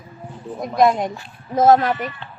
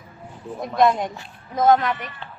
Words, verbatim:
Channel. Low Matic.